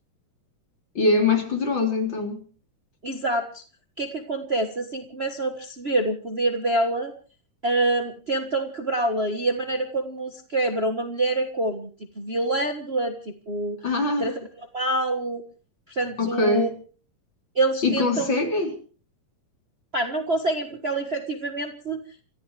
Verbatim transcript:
E é mais poderosa, então. Exato. O que é que acontece? Assim que começam a perceber o poder dela, uh, tentam quebrá-la. E a maneira como se quebra uma mulher é como? Tipo, violando-a, tipo, ah. tratando-a mal. Portanto, okay. eles e tentam... conseguem? Pá, não conseguem porque ela efetivamente